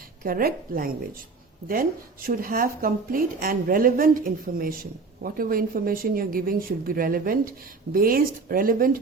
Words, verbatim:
correct language. Then should have complete and relevant information. Whatever information you're giving should be relevant, based, relevant